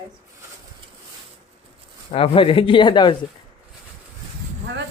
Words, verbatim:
હા ભાઈ હજી યાદ આવશે.